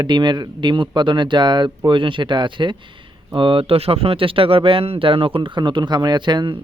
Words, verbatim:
ডিমের ডিম উৎপাদনের যা প্রয়োজন সেটা আছে। তো সবসময় চেষ্টা করবেন যারা নতুন নতুন খামারি আছেন